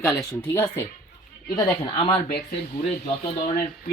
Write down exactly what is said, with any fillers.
Collection, ঠিক আছে। এটা দেখেন আমার ব্যাক সাইড ঘুরে যত ধরনের